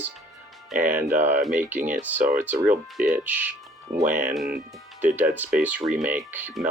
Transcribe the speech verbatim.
and uh, making it so it's a real bitch when the Dead Space remake